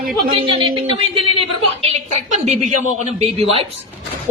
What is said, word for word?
Huwag ganyan eh. Tignan mo yung diniliver mo. Electric pan. Bibigyan mo ako ng baby wipes.